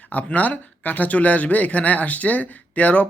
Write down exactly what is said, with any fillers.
আপনার কাটা চলে আসবে। এখানে আসছে তেরো